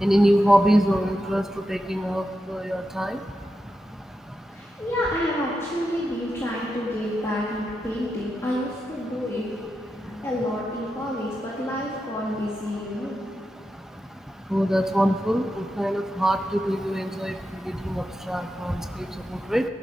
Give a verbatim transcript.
Any new hobbies or interests to taking up uh, your time? Yeah, I have actually been trying to get back into painting. I used to do it a lot in college, but life got busy, you know. Oh, that's wonderful. What kind of art do you enjoy creating abstract landscapes or portrait?